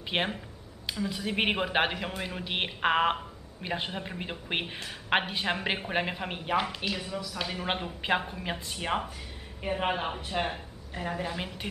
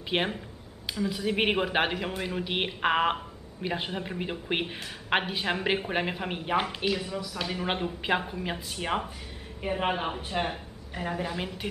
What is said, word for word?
Non so se vi ricordate, siamo venuti a... vi lascio sempre il video qui, a dicembre con la mia famiglia, e io sono stata in una doppia con mia zia e raga, cioè era veramente